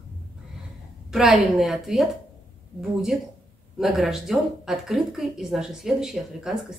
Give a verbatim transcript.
Правильный ответ будет награжден открыткой из нашей следующей африканской страны.